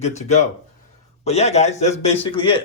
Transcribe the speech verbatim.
good to go. But yeah, guys, that's basically it.